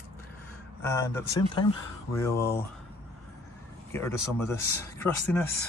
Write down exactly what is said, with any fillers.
and at the same time we will get rid of some of this crustiness